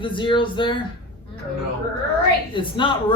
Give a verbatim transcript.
The zeros there? No. Great. It's not right.